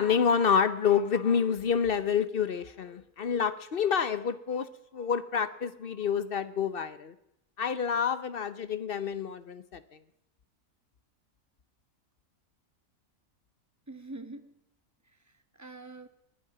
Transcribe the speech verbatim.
running on Artblog with museum level curation. And Lakshmi Bai would post sword practice videos that go viral. I love imagining them in modern settings. uh,